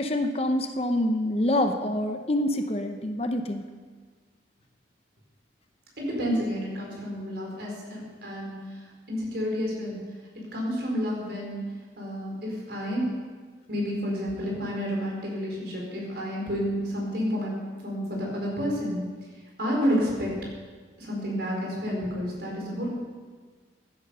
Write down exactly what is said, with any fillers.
Depression comes from love or insecurity. What do you think? It depends again. It comes from love as and, and insecurity as well. It comes from love when, uh, if I, maybe for example, if I'm in a romantic relationship, if I am doing something for my for, for the other person, I would expect something back as well, because that is the whole